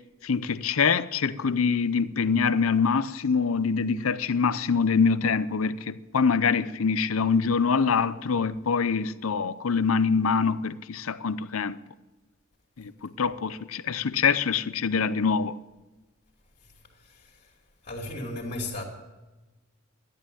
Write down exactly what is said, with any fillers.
finché c'è cerco di, di impegnarmi al massimo, di dedicarci il massimo del mio tempo, perché poi magari finisce da un giorno all'altro e poi sto con le mani in mano per chissà quanto tempo. E purtroppo succe- è successo e succederà di nuovo. Alla fine non è mai stato